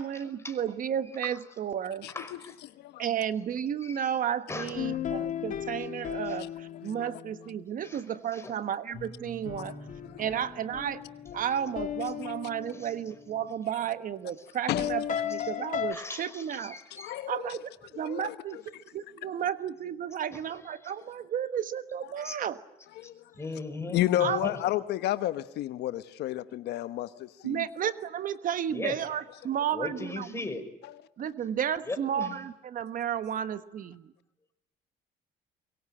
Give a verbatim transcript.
went into a G F S store, and do you know I seen a container of mustard seeds, and this was the first time I ever seen one, and I and I I almost lost my mind. This lady was walking by and was cracking up at me because I was tripping out. I'm like, this is a mustard seed. This is what mustard seeds look like, and I'm like, oh my goodness, shut your mouth. Mm-hmm. You know what? I don't think I've ever seen what a straight up and down mustard seed. Man, listen, let me tell you, yes. They are smaller. Wait till you see it. Listen, they're yep. smaller than a marijuana seed.